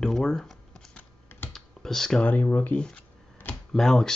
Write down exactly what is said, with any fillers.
Door, Piscotty rookie, Malik